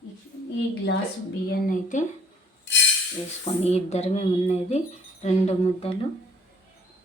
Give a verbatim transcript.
ఈ గ్లాస్ బియ్యాన్ని అయితే వేసుకొని ఇద్దరమే ఉన్నది రెండు ముద్దలు